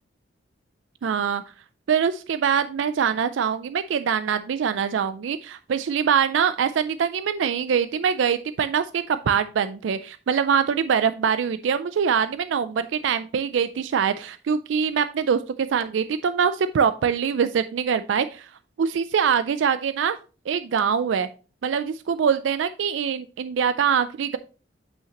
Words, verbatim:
हाँ। फिर उसके बाद मैं जाना चाहूंगी, मैं केदारनाथ भी जाना चाहूंगी। पिछली बार ना ऐसा नहीं था कि मैं नहीं गई थी, मैं गई थी, पर ना उसके कपाट बंद थे। मतलब वहां थोड़ी बर्फबारी हुई थी, और मुझे याद नहीं, मैं नवंबर के टाइम पे ही गई थी शायद, क्योंकि मैं अपने दोस्तों के साथ गई थी, तो मैं उसे प्रॉपरली विजिट नहीं कर पाई। उसी से आगे जाके ना एक गाँव है, मतलब जिसको बोलते हैं ना कि इ- इंडिया का आखिरी